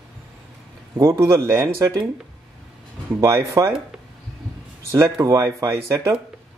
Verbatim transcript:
Go to the LAN setting, Wi-Fi, select Wi-Fi setup.